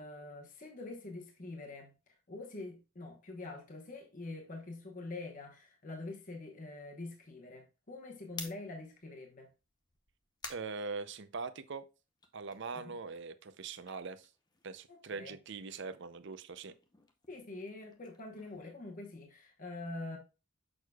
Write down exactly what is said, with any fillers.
Uh, se dovesse descrivere, o se, no, più che altro, se eh, qualche suo collega la dovesse de- eh, descrivere, come secondo lei la descriverebbe? Eh, simpatico, alla mano e professionale. Penso tre Ok. aggettivi servono, giusto? Sì. Sì, sì, quello quanti ne vuole. Comunque sì, eh,